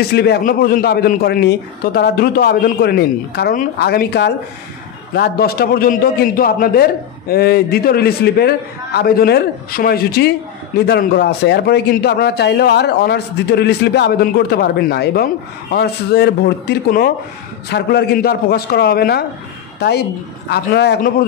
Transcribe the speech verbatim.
স্লিপে এখনও পর্যন্ত আবেদন করেননি তো তারা দ্রুত আবেদন করে নিন, কারণ আগামীকাল রাত দশটা পর্যন্ত কিন্তু আপনাদের দ্বিতীয় রিলিজ স্লিপের আবেদনের সময়সূচি নির্ধারণ করা আছে। এরপরে কিন্তু আপনারা চাইলেও আর অনার্স দ্বিতীয় রিলিজ স্লিপে আবেদন করতে পারবেন না এবং অনার্সের ভর্তির কোনো সার্কুলার কিন্তু আর প্রকাশ করা হবে না। তাই আপনারা এখনও